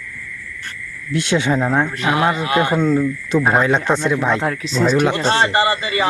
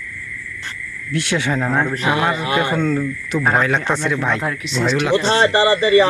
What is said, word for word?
বিশ্বাস হয় না না আমার এখন তো ভয় লাগতেছে রে ভাই, ভয়ও লাগতেছে।